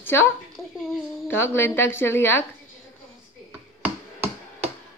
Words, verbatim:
Čo? Tak, len tak všelijak?